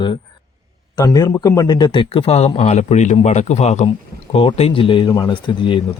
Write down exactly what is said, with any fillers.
തണ്ണീർമുക്കം ബണ്ടിൻ്റെ തെക്ക് ഭാഗം ആലപ്പുഴയിലും വടക്ക് ഭാഗം കോട്ടയം ജില്ലയിലുമാണ് സ്ഥിതി ചെയ്യുന്നത്.